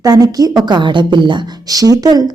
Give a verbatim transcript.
తనకి ఒక ఆడపిల్ల. శీతల్